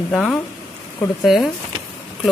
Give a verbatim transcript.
இதுதான் கொடுத்து